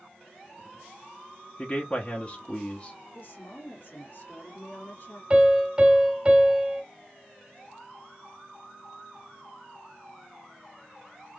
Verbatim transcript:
He gave my hand a squeeze. His smallness in it started me on a chuckle.